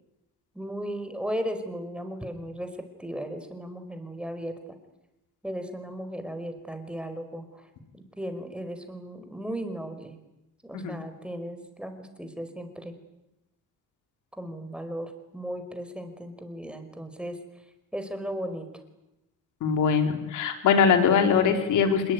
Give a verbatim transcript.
muy, o eres muy, una mujer muy receptiva, eres una mujer muy abierta, eres una mujer abierta al diálogo, tienes, eres un, muy noble, o uh-huh. sea, tienes la justicia siempre como un valor muy presente en tu vida, entonces eso es lo bonito. Bueno, bueno, hablando de valores y de justicia,